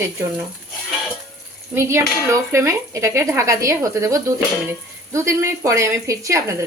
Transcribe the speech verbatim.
এর জন্য medium to low ফ্লেমে এটাকে ঢাকা দিয়ে হতে দেবো দু তিন মিনিট। দু তিন মিনিট পরে আমি ফিরছি আপনাদের।